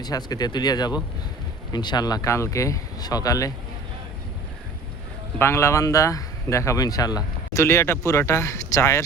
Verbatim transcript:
আজকে তেঁতুলিয়া যাব ইনশাল্লাহ, কালকে সকালে বাংলা বান্দা দেখাবো ইনশাল্লাহ। তেঁতুলিয়াটা পুরোটা চায়ের